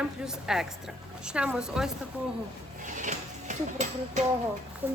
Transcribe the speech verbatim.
плюс екстра. Почнемо з ось такого супер крутого